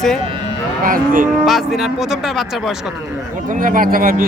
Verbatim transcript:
পাঁচ দিন পাঁচ দিন আর প্রথমটার বাচ্চার বয়স কত? প্রথমটার বাচ্চা